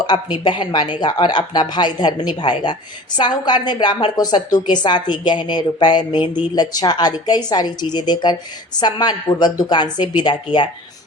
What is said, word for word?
अपनी बहन मानेगा और अपना भाई धर्म निभाएगा। साहूकार ने ब्राह्मण को सत्तू के साथ ही गहने, रुपए, मेहंदी, लच्छा आदि कई सारी चीजें देकर सम्मान पूर्वक दुकान से विदा किया।